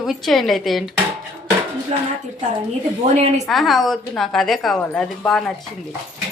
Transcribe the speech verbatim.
ఇచ్చేయండి అయితే ఇంటికి. ఇంట్లో తిడతారా? నీది బోనే అని. వద్దు, నాకు అదే కావాలి, అది బాగా నచ్చింది.